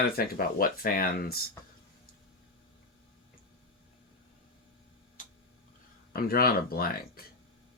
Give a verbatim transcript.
to think about what fans... I'm drawing a blank.